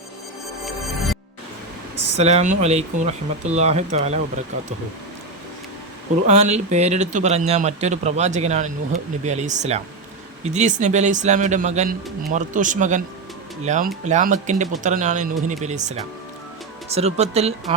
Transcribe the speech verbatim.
അസ്സലാമു അലൈക്കും വറഹ്മത്തുള്ളാഹി തആല വബറകാതുഹു. ഖുർആനിൽ പേരെടുത്തു പറഞ്ഞ മറ്റൊരു പ്രവാചകനാണ് നൂഹ് നബി അലൈഹിസ്സലാം. ഇദ്രീസ് നബി അലൈഹിസ്സലാമയുടെ മകൻ മർത്തൂഷ് മകൻ ലാം ലാമക്കിൻ്റെ പുത്രനാണ് നൂഹ് നബി അലൈഹിസ്സലാം. ചെറുപ്പത്തിൽ